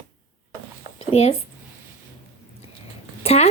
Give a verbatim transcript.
Tu jest. Tak?